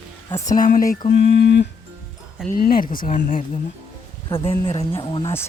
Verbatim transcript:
അസ്സലാമു അലൈക്കും. എല്ലാവർക്കും സുഖമാണെന്ന് കരുതുന്നു. ഹൃദയം നിറഞ്ഞ ഓണാശ